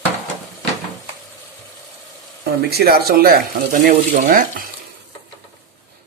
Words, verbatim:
மிக்சியில் அரைச்சோம்ல அந்த தண்ணியை ஊற்றிக்கோங்க.